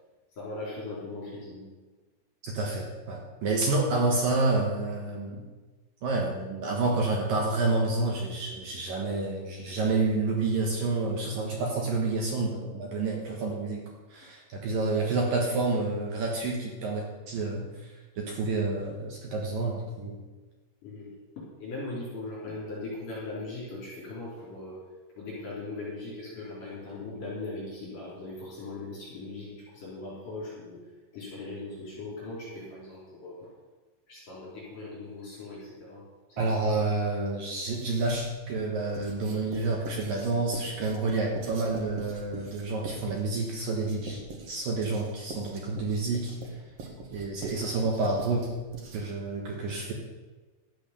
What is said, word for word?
Ça rend la chose un peu moins crédible. Tout à fait. Ouais. Mais sinon, avant ça, euh, ouais, euh, avant, quand j'en avais pas vraiment besoin, j'ai j'ai- j'ai jamais, j'ai jamais eu l'obligation, je n'ai pas ressenti l'obligation de m'abonner à une plateforme de musique, quoi. Il y a plusieurs, il y a plusieurs plateformes euh, gratuites qui te permettent de, de trouver euh, ce que tu as besoin. Du coup. Mhm. Et même au niveau, genre, par exemple, de la découverte de la musique, toi, tu fais comment pour, euh, pour découvrir des nouvelles musiques? Est-ce que, genre, par exemple, t'as un groupe d'amis avec qui bah, vous avez forcément le même style de musique, du coup, ça vous rapproche, ou t'es sur les réseaux sociaux? Comment tu fais, par exemple, pour, euh, je sais pas moi, découvrir de nouveaux sons, et cetera. C'est quoi? Alors, euh, j'ai j'ai de la chance que bah, dans mon univers, où je fais de la danse, je suis quand même relié avec pas mal de, de gens qui font de la musique, soit des D J, soit des gens qui sont dans des groupes de musique. Et c'est essentiellement par groupe que je, que, que je fais